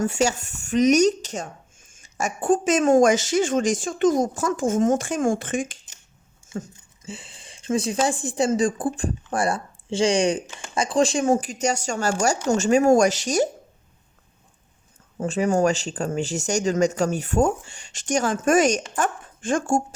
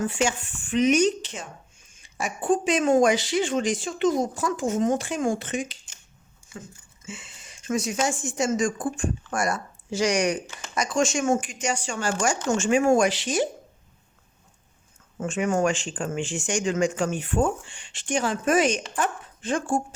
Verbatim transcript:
me faire flic à couper mon washi. Je voulais surtout vous prendre pour vous montrer mon truc. Je me suis fait un système de coupe. Voilà. J'ai accroché mon cutter sur ma boîte. Donc, je mets mon washi. Donc, je mets mon washi comme... J'essaye de le mettre comme il faut. Je tire un peu et hop, je coupe.